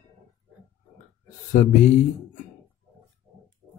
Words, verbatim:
सभी